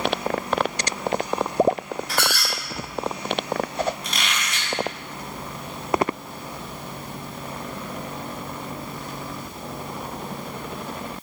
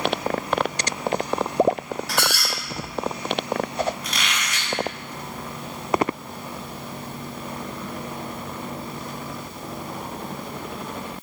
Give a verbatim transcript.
(no speech)